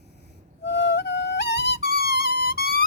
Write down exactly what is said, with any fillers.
(no speech)